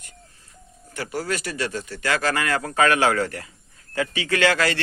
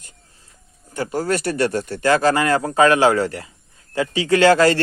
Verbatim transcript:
तर तो वेस्टेज जात असते. त्या कारणाने आपण काड्या लावल्या होत्या. त्या टिकल्या काही